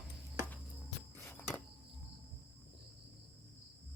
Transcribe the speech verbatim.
(no speech)